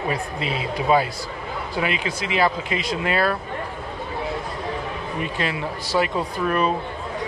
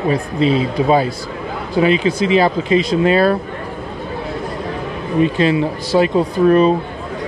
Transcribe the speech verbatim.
with the device. So now you can see the application there. We can cycle through